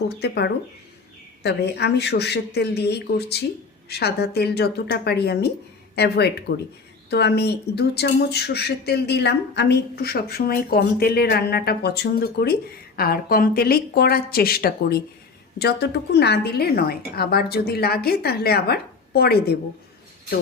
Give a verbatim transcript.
করতে পারো, তবে আমি সর্ষের তেল দিয়েই করছি। সাদা তেল যতটা পারি আমি অ্যাভয়েড করি। তো আমি দু চামচ সর্ষের তেল দিলাম। আমি একটু সবসময় কম তেলে রান্নাটা পছন্দ করি আর কম তেলেই করার চেষ্টা করি, যতটুকু না দিলে নয়। আবার যদি লাগে তাহলে আবার পরে দেব।